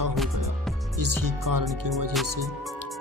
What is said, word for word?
हो गया। इसी कारण की वजह से